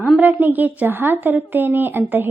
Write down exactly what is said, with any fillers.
ಸಾಮ್ರಾಟ್ನಿಗೆ ಚಹಾ ತರುತ್ತೇನೆ ಅಂತ